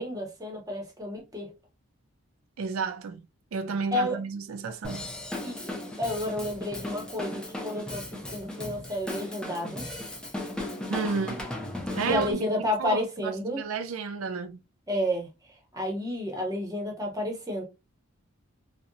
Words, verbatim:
vendo a cena, parece que eu me perco. Exato. Eu também tenho essa É, mesma sensação. é, agora eu lembrei de uma coisa, que quando eu tô assistindo tem uma série legendada, Hum. e É, a eu legenda também tá gosto, gosto de aparecendo, ver legenda, né? é, aí a legenda tá aparecendo.